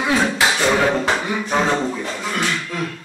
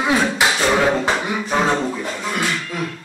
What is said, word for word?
Ciao, ciao, ciao,